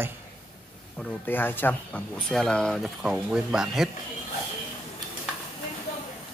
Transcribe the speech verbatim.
Model T hai trăm, bản bộ xe là nhập khẩu nguyên bản hết.